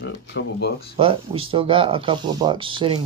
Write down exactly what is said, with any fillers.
A couple bucks. But we still got a couple of bucks sitting